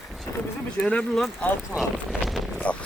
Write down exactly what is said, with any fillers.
Şimdi bizim için önemli olan altın abi.